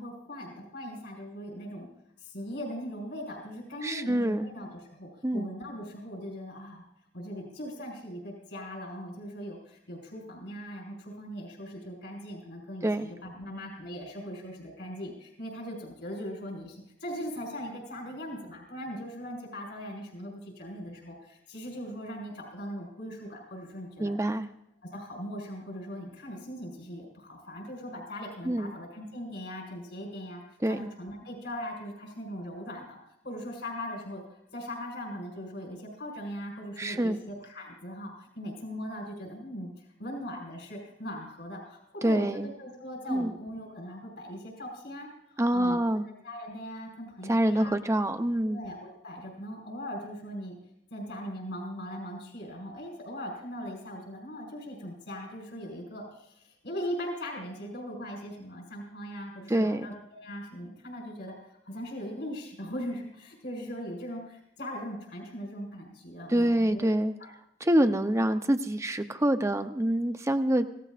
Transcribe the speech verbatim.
换换一下，就是说有那种洗衣液的那种味道，就是干净的那种味是，道的时候，我闻嗯。到的时候我就觉得啊，我这个就算是一个家了啊，就是说有有厨房呀，然后厨房你也收拾就干净，可能跟以前对。就爸爸妈妈可能也是会收拾得干净，因为他就总觉得就是说你是这这才像一个家的样子嘛，不然你就是乱七八糟呀，你什么都不去整理的时候，其实就是说让你找不到那种归属感，或者说你觉得，哎呀，明白。好像好陌生，或者说你看着心情其实也不好，反而就是说把家里可能打扫嗯。得干净一点呀，整洁一点呀，就像对。床单被罩儿呀，就是它是那种柔软的，或者说沙发的时候，在沙发上可能就是说有一些抱枕呀，或者说有一是。些毯子哈，你每次摸到就觉得，嗯，温暖的，是暖和的。或者我觉得对，就是说在我们嗯。公寓可能还会摆一些照片，啊，可能哦。跟家人的呀，跟朋友家人的的呀，合照，嗯。对，我摆着，可能偶尔就是说你在家里面忙忙来忙去，然后，诶，偶尔看到了一下，我觉得，啊，就是一种家，就是说有一个因为一般家里面其实都会挂一些什么相框呀，或者说照对。片呀什么，你看到就觉得好像是有历史的，或者是就是说有这种家的这种传承的这种感觉啊，我觉得对对，这个能让自己时刻地，嗯，像一个